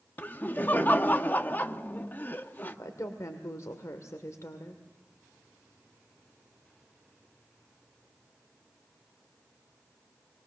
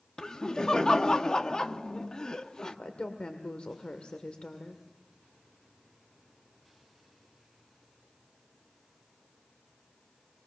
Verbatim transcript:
But don't bamboozle her, said his daughter.